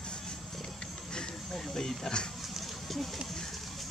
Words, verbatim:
Wait.